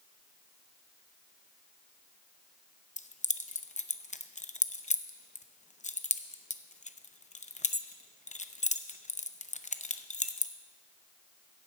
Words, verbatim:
(no speech)